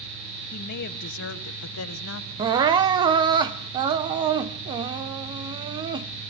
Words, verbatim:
He may have deserved it, but that is not...